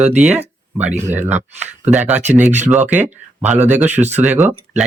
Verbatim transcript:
দিয়ে বাড়ি হয়ে এলাম। তো দেখা হচ্ছে নেক্সট ব্লগে। ভালো থেকো, সুস্থ থেকো।